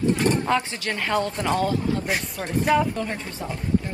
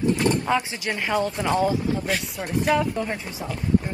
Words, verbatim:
oxygen, health, and all of this sort of stuff. Don't hurt yourself.